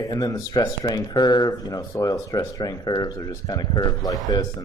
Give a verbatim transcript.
And then the stress strain curve, you know, soil stress strain curves are just kind of curved like this. And